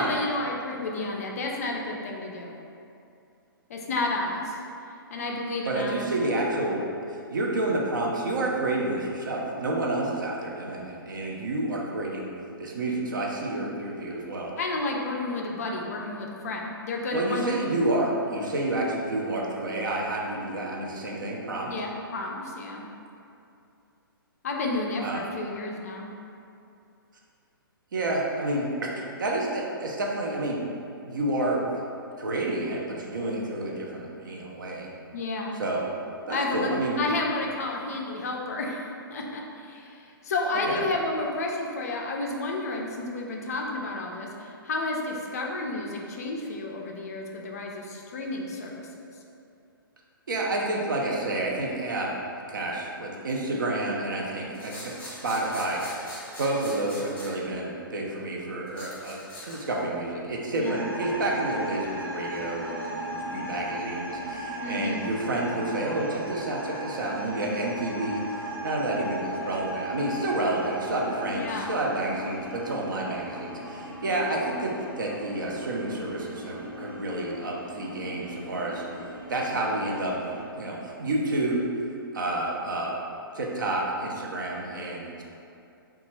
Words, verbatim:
I know I agree with you on that. That's not a good thing to do. It's not honest. And I believe But I do see the actual, you're doing the prompts, you are creating this yourself. No one else is out there doing it. And you are creating this music, so I see your, your view as well. Kind of like working with a buddy, working with a friend. They're good well, at working. Well, you say you are. You say you actually do art through A I. How do you do that? It's the same thing, prompts? Yeah, prompts, yeah. I've been doing that uh, for a few years now. Yeah, I mean, that is, it's definitely, I mean, you are creating it, but you're doing it through a different, you know, way. Yeah. So, that's I have, cool. what, I, mean, I have what I call a handy helper. So I do have one more question for you. I was wondering, since we've been talking about all this, how has discovering music changed for you over the years with the rise of streaming services? Yeah, I think, like I say, I think, yeah, gosh, with Instagram and I think Spotify, both of those have really been big for me for uh, discovering music. It's different. Because back in the days with radio and read magazines, and your friend would say, oh, check this out, check this out, and you had M T V. None of that even is relevant. I mean, it's still relevant. You still have friends, you still have magazines, but it's online magazines. Yeah, I think that, that the uh, streaming services have, have really upped the game as far as that's how we end up, you know, YouTube, uh, uh, TikTok, Instagram, and